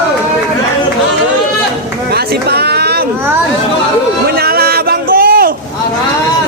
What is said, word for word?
Kasih Pang. Menala Bangku.